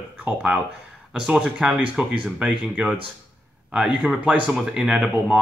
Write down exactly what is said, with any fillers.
cop out. Assorted candies, cookies, and baking goods. Uh, you can replace them with inedible